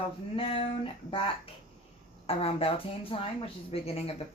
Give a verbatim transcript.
Known back around Beltane time, which is the beginning of the